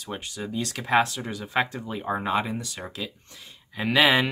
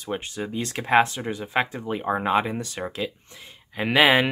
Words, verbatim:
switch. So these capacitors effectively are not in the circuit. And then